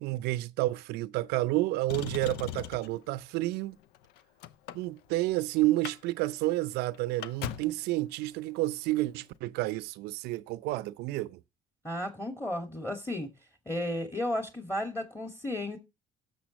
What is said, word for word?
Em vez de estar o frio, tá calor. Aonde era para estar calor, tá frio. Não tem assim uma explicação exata, né? Não tem cientista que consiga explicar isso. Você concorda comigo? Ah, concordo. Assim, é, eu acho que vale da consciência.